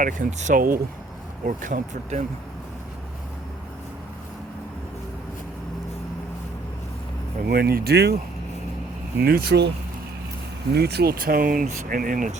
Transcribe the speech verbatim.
try to console or comfort them. And when you do, neutral, neutral tones and energy.